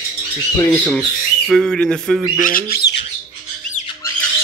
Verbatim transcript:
Just putting some food in the food bin.